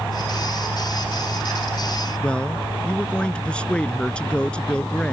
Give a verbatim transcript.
Well, you were going to persuade her to go to Bill Gray.